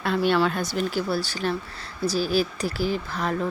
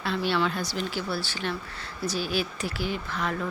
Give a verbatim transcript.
আমি আমার হাজব্যান্ডকে বলছিলাম যে এর থেকে ভালো